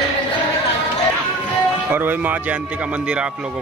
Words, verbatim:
और वही माँ जयंती का मंदिर आप लोगों